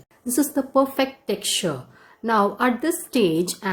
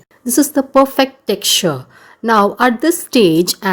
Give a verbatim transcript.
This is the perfect texture. Now at this stage